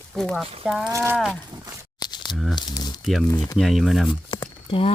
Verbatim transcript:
ปวกจ้าอ่าเตรียมมีดใหญ่มานำ